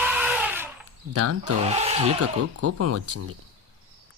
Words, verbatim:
దాంతో ఎలుకకు కోపం వచ్చింది.